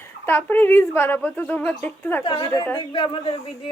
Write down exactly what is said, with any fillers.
তারপরে রিলস বানাবো, তো তোমরা দেখতে থাকো ভিডিওটা। দেখবে আমাদের ভিডিও।